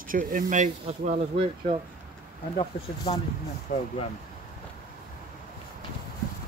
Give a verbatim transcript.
to inmates as well as workshops and officers management programs.